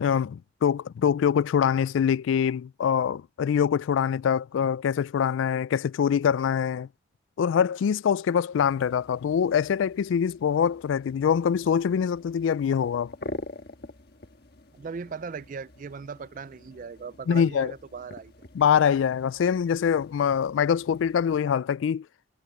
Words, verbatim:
टोक Tokyo को छुड़ाने से लेके अ, रियो को छुड़ाने तक, अ, कैसे छुड़ाना है, कैसे चोरी करना है, और हर चीज का उसके पास प्लान रहता था। तो वो ऐसे टाइप की सीरीज बहुत रहती थी जो हम कभी सोच भी नहीं सकते थे कि अब ये होगा। मतलब ये पता लग गया कि ये बंदा पकड़ा नहीं जाएगा, पकड़ा नहीं भी जाएगा जाएगा, तो बाहर आ ही जाएगा। बाहर आ ही जाएगा। सेम जैसे माइकल स्कोफिल्ड का भी वही हाल था कि